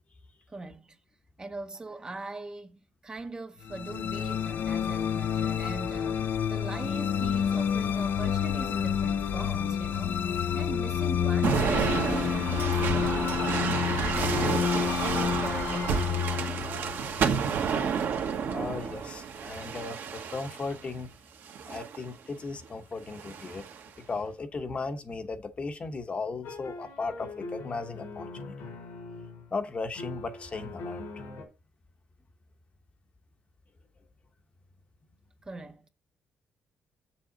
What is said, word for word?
Correct. And also, I kind of uh, don't believe that, as I mentioned. And uh, the life keeps offering opportunities in different forms, you know. And missing one opportunity Uh, yes, and uh, the comforting, I think it is comforting to hear because it reminds me that the patience is also a part of recognizing opportunity, not rushing but staying alert. correct.